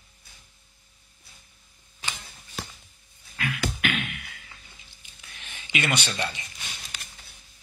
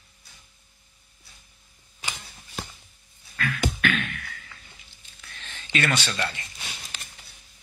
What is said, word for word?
Idemo sad dalje.